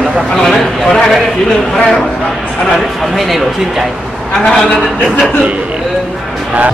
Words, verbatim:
แล้วก็อะไรนะพอได้แล้วสีมือพอได้แล้วอันนั้นทำให้ในหลวงชื่นใจอ่า